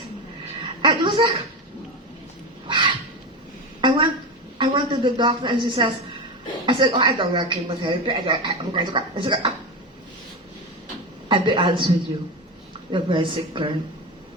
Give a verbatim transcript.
And it was like, what? I went, I went to the doctor and she says, I said, oh, I don't like chemotherapy. I don't, I'm going to go. I said, I'll be honest with you. You're very sick, girl.